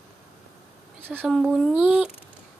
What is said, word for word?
Bisa sembunyi.